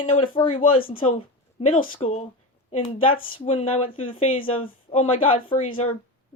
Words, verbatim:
didn't know what a furry was until middle school, and that's when I went through the phase of, oh my god, furries are